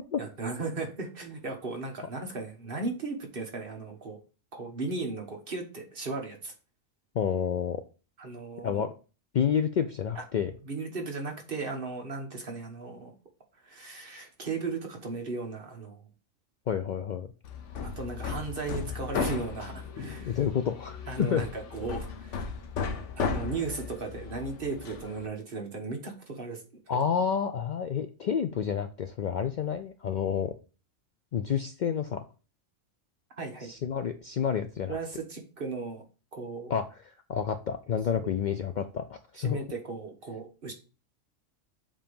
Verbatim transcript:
いや、いやこう、なんか、なんですかね、何テープっていうんですかね、あの、こう、こう、ビニールのこう、キュって縛るやつ。おー。あいや、の、ま、ビニールテープじゃなくあ、て、ビニールテープじゃなくて、あの、なんですかね、あの、ケーブルとか止めるような、あの、はいはいはあとなんか犯罪に使われるような、い。え、どういうこと？ あの、なんかこう、あの、ニュースとかで何テープで止められてたみたいなの見たことがある、ある。あーあー、え、テープじゃなくて、それあれじゃないあの、樹脂製のさ、はいはい。閉まる、閉まるやつじゃプラなくて。スチックの、こあ、あわかった。なんとなくイメージわかった。う、閉めてこう、こう、うし